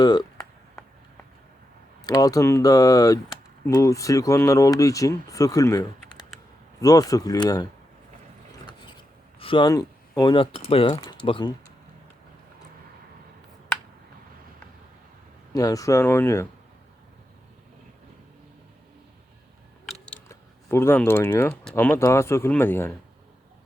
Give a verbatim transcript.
altında bu silikonlar olduğu için sökülmüyor. Zor sökülüyor yani. Şu an oynattık bayağı. Bakın. Yani şu an oynuyor. Buradan da oynuyor ama daha sökülmedi yani.